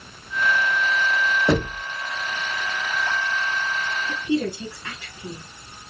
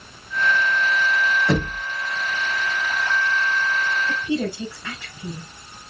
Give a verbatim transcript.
Peter takes atropine.